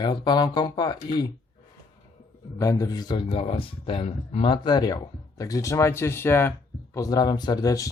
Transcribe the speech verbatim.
Ja odpalam kompa i będę wrzucać dla was ten materiał. Także trzymajcie się, pozdrawiam serdecznie.